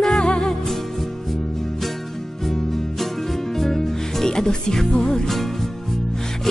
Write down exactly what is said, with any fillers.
Ja do sих por